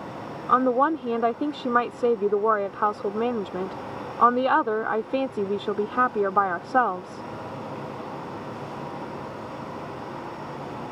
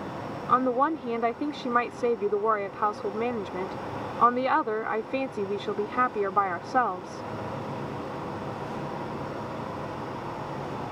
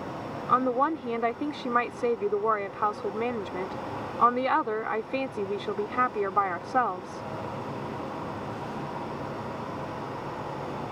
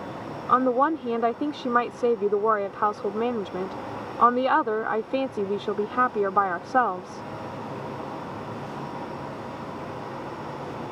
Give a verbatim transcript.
On the one hand, I think she might save you the worry of household management. On the other, I fancy we shall be happier by ourselves.